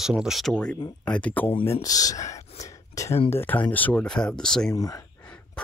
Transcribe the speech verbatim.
That's another story. I think all mints tend to kind of sort of have the same